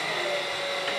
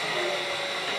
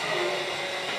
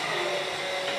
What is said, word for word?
(no speech)